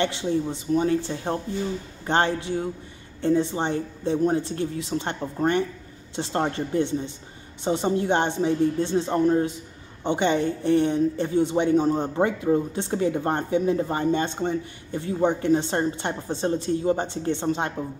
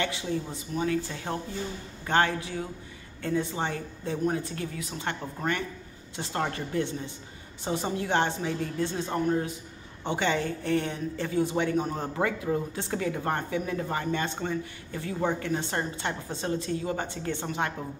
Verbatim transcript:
actually was wanting to help you, guide you, and it's like they wanted to give you some type of grant to start your business. So some of you guys may be business owners, okay, and if you was waiting on a breakthrough, this could be a divine feminine, divine masculine. If you work in a certain type of facility, you're about to get some type of